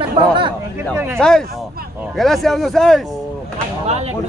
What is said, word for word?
seis. Gracias, uno seis.